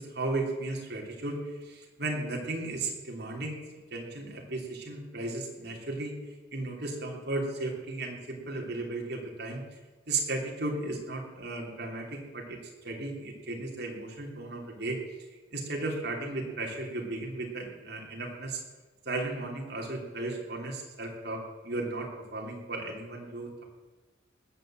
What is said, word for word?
how we experience gratitude. When nothing is demanding attention, appreciation rises naturally. You notice comfort, safety, and simple availability of the time. This gratitude is not uh, dramatic, but it's steady. It changes the emotional tone of the day. Instead of starting with pressure, you begin with the uh, enoughness. Silent morning also encourages honest self-talk. You are not performing for anyone. You